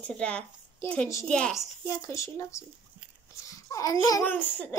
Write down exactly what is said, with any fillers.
to death. Yeah, to death. Loves, yeah, because she loves you. And she then, wants, then